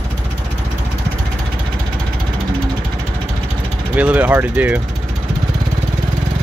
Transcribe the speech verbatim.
It'll be a little bit hard to do.